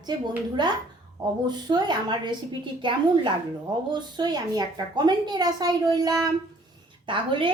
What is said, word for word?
যে বন্ধুরা অবশ্যই আমার রেসিপিটি কেমন লাগলো অবশ্যই আমি একটা কমেন্টের আশায় রইলাম। তাহলে